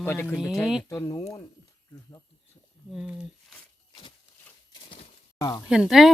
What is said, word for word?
ก็จะขึ้นไปแช่ต้นนู้นเห็นแต่